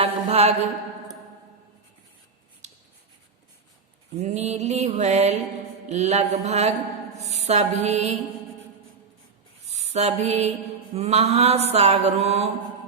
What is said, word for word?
लगभग नीली व्हेल लगभग सभी सभी महासागरों